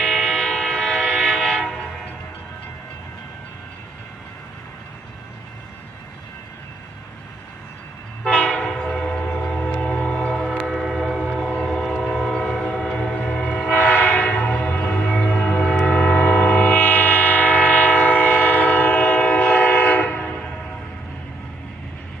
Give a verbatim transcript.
(no speech)